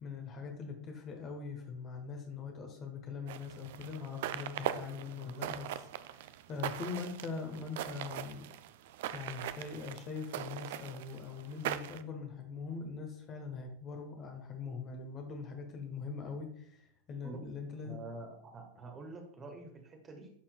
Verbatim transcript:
من الحاجات اللي بتفرق قوي في مع الناس ان هو يتأثر بكلام الناس او كده. معرفش ده انت بتعمل منه ولا لا، بس آه، طول ما انت ما انت يعني شايف شايف الناس او او ان انت مش اكبر من حجمهم، الناس فعلا هيكبروا عن حجمهم. يعني برضه من الحاجات المهمة قوي اللي, اللي انت لازم. أه هقول لك رأيي في الحتة دي.